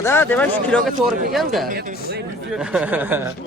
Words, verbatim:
Da, demak shu kiloga to'g'ri kelganda.